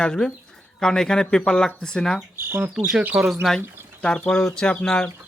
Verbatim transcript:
আসবে, কারণ এখানে পেপার লাগতেছে না, কোনো তুষের খরচ নাই। তারপরে হচ্ছে আপনার